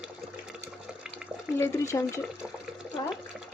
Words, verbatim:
लेतरी चमचे